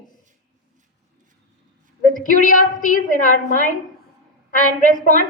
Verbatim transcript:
With curiosities in our minds and responsibilities